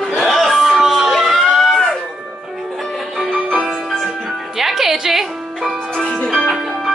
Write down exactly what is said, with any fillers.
Yes! Yeah, K J.